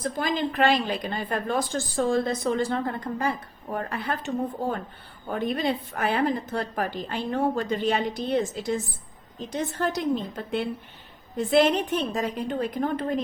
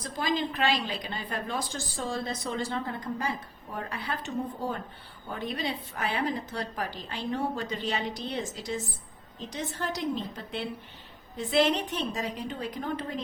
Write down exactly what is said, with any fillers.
What's the point in crying? Like, you know, if I've lost a soul, the soul is not going to come back, or I have to move on. Or even if I am in a third party, I know what the reality is. It is, it is hurting me, but then is there anything that I can do? I cannot do anything.